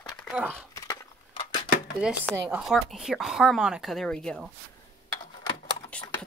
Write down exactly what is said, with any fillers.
Ugh. This thing, a har here, harmonica, there we go. Just put